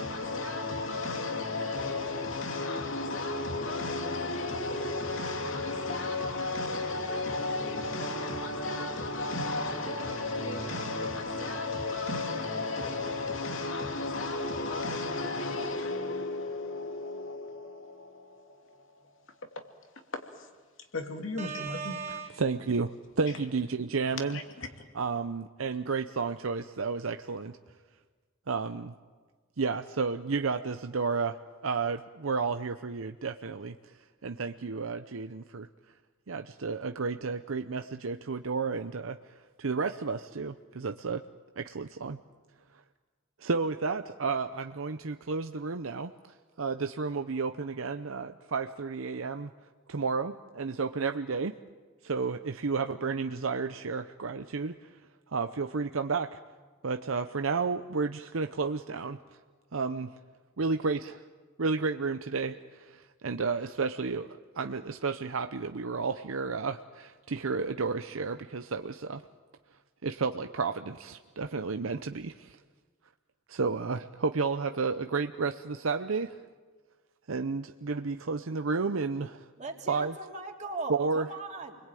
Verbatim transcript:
Back over to you, Mister Michael. Thank you. Thank you, D J Jammin. Um, and great song choice. That was excellent. Um, yeah, so you got this, Adora. Uh, we're all here for you, definitely. And thank you, uh, Jaden, for, yeah, just a, a great uh, great message out to Adora and uh, to the rest of us, too, because that's an excellent song. So with that, uh, I'm going to close the room now. Uh, this room will be open again at five thirty a.m. tomorrow, and is open every day. So if you have a burning desire to share gratitude, uh, feel free to come back. But uh, for now, we're just going to close down. Um, really great, really great room today, and uh, especially I'm especially happy that we were all here uh, to hear Adora's share, because that was uh, it felt like Providence, definitely meant to be. So uh, hope you all have a, a great rest of the Saturday, and I'm going to be closing the room in Let's five, four.